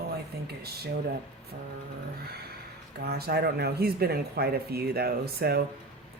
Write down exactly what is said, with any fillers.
I think it showed up for, gosh, I don't know. He's been in quite a few though. So